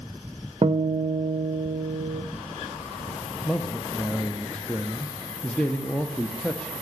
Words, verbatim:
Love what Marion was doing. He was getting awfully touched